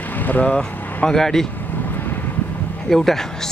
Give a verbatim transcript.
र अगाडि एउटा